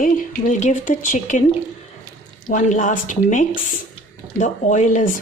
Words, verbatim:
We'll give the chicken one last mix. The oil is